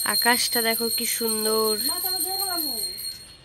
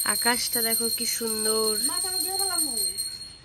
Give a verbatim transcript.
আকাশটা দেখো কি সুন্দর।